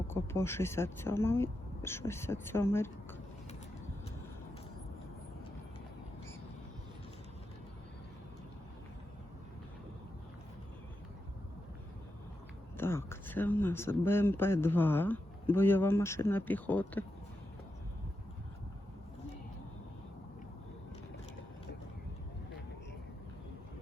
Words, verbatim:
По шістдесят сьомий, шістдесят сьомий рік. Так, це у нас Б М П два, бойова машина піхоти.